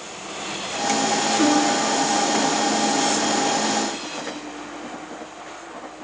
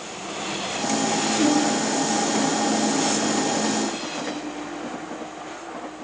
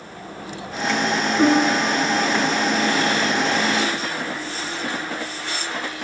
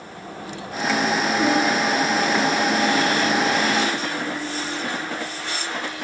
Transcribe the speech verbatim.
(no speech)